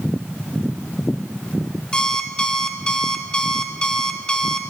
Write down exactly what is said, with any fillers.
(no speech)